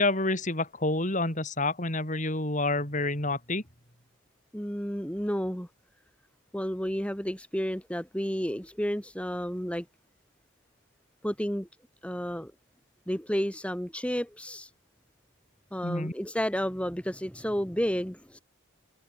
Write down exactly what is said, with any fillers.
You ever receive a coal on the sock whenever you are very naughty? Mm, no. Well, we haven't experienced that. We experienced um like putting uh they place some chips um Mm-hmm. instead of uh, because it's so big